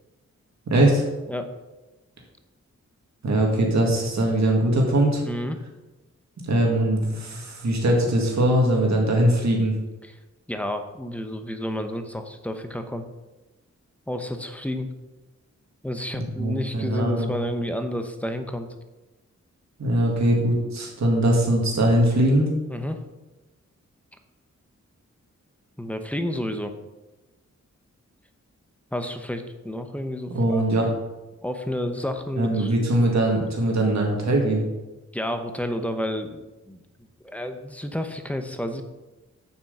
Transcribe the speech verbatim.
Echt? Ja. Ja, okay, das ist dann wieder ein guter Punkt. Mhm. Ähm, wie stellst du das vor? Sollen wir dann dahin fliegen? Ja, wieso, wie soll man sonst nach Südafrika kommen? Außer zu fliegen. Also ich habe nicht gesehen, dass Ja, man irgendwie anders dahin kommt. ja, okay, gut. Dann lass uns dahin fliegen. Mhm. Und beim Fliegen sowieso. Hast du vielleicht noch irgendwie so Fragen? Und ja, Offene Sachen mit, ähm, wie tun wir dann, tun wir dann in ein Hotel gehen? ja, Hotel oder weil äh, Südafrika ist zwar